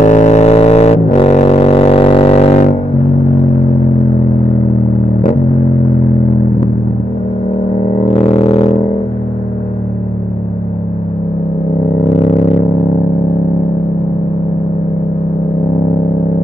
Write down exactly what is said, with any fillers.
(no speech)